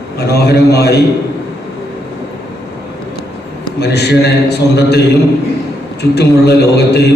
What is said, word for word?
മനോഹരമായി മനുഷ്യനെ സ്വന്തത്തെയും ചുറ്റുമുള്ള ലോകത്തെയും